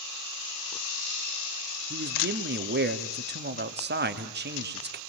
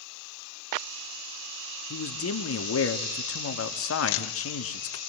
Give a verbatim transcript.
He was dimly aware that the tumult outside had changed its